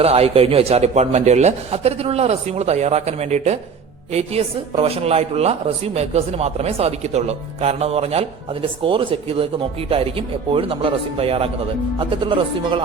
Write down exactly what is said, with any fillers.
ആയി കഴിഞ്ഞു H R ഡിപ്പാർട്ട്മെന്റുകളിൽ. അത്തരത്തിലുള്ള റെസ്യൂമുകൾ തയ്യാറാക്കാൻ വേണ്ടിയിട്ട് എ ടി എസ് പ്രൊഫഷണൽ ആയിട്ടുള്ള റെസ്യൂം മേക്കേഴ്സിന് മാത്രമേ സാധിക്കത്തുള്ളൂ. കാരണം എന്ന് പറഞ്ഞാൽ അതിന്റെ സ്കോർ ചെക്ക് ചെയ്ത് നോക്കിയിട്ടായിരിക്കും എപ്പോഴും നമ്മൾ റെസ്യൂം തയ്യാറാക്കുന്നത്. അത്തരത്തിലുള്ള റെസ്യൂമുകൾ